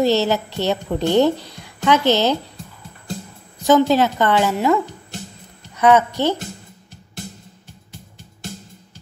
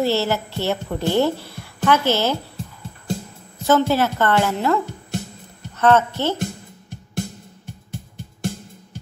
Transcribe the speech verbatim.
ಏಲಕ್ಕಿಯ ಪುಡಿ ಹಾಗೆ ಸೋಂಪಿನ ಕಾಳನ್ನು ಹಾಕಿ